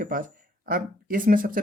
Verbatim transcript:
के पास। अब इसमें सबसे